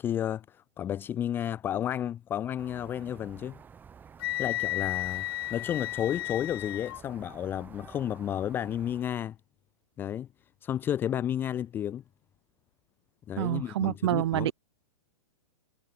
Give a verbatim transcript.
thì ờ, quả bài chị mình à, quả ông anh quả ông anh uh, Ren Evan chứ, lại kiểu là nói chung là chối chối kiểu gì ấy, xong bảo là mà không mập mờ với bà Nghi Mi Nga đấy, xong chưa thấy bà Mi Nga lên tiếng đấy, Ờ, nhưng mà không còn mập chưa biết mờ mà có. định